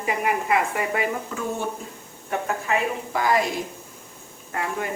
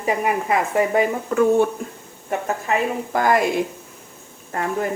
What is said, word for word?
จากนั้นค่ะใส่ใบมะกรูดกับตะไคร้ลงไปตามด้วย